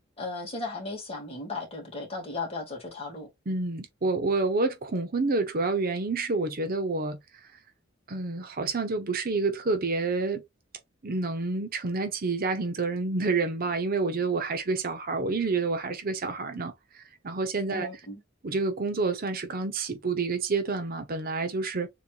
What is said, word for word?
呃，现在还没想明白，对不对？到底要不要走这条路？嗯，我我我恐婚的主要原因是我觉得我，嗯，好像就不是一个特别能承担起家庭责任的人吧。因为我觉得我还是个小孩儿，我一直觉得我还是个小孩儿呢。然后现在嗯嗯。我这个工作算是刚起步的一个阶段嘛，本来就是